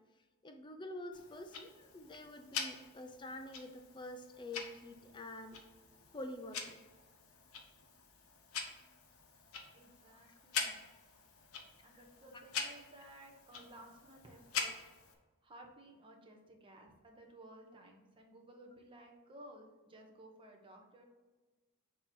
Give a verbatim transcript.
If Google was a person, they would be uh, standing with the first aid kit and holy water. Exactly. And so things that uh, plasma test like heartbeat or chest gas at the twelve times, and Google would be like, "Girl, just go for a doctor."